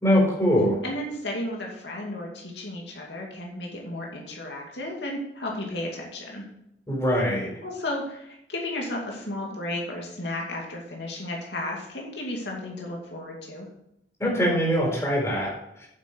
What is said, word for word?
Oh, cool. And then studying with a friend or teaching each other can make it more interactive and help you pay attention. Right. Also, giving yourself a small break or snack after finishing a task can give you something to look forward to. Okay, maybe I'll try that.